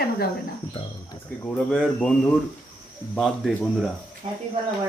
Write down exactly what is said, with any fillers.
কেন যাবে না? আজকে গৌরবের বন্ধুর বার্থডে বন্ধুরা। হ্যাপি